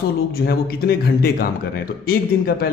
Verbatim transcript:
सौ लोग जो है वो कितने घंटे काम कर रहे हैं। तो एक दिन का पहले